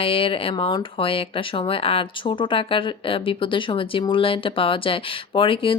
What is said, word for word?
এর অ্যামাউন্ট হয় একটা সময়, আর ছোট টাকার বিপদের সময় যে মূল্যায়নটা পাওয়া যায় পরে কিন্তু